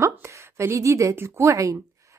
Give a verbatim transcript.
فلذي ذات الكوعين